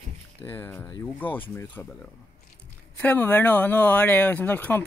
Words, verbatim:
Det er yoga har ikke mye trøbbel i det. Fremover nå, nå er det jo som sagt